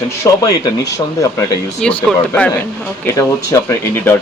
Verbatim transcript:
সবাই এটা নিঃসন্দেহে আপনারা এটা ইউজ করতে পারবেন। এটা হচ্ছে আপনার এনি ডার্ট